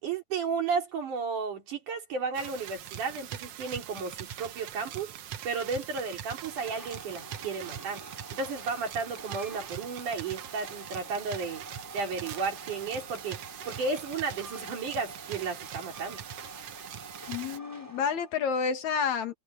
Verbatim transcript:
Es de unas como chicas que van a la universidad, entonces tienen como su propio campus, pero dentro del campus hay alguien que las quiere matar. Entonces va matando como una por una y están tratando de, de averiguar quién es, porque, porque es una de sus amigas quien las está matando. Mm, Vale, pero esa